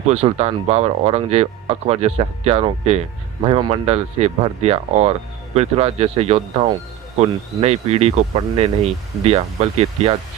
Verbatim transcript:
टीपू सुल्तान, बाबर, औरंगजेब, अकबर जैसे हथियारों के महिमा मंडल से भर दिया और पृथ्वीराज जैसे योद्धाओं को नई पीढ़ी को पढ़ने नहीं दिया, बल्कि इतिहास